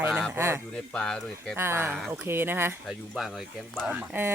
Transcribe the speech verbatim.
นะฮะอยู่ในป่าด้วยแกงป่าโอเคนะคะถ้าอยู่บ้านก็แกงบ้า